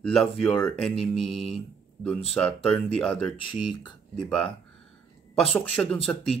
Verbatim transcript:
love your enemy, dun sa turn the other cheek, di ba? Pasok siya dun sa teaching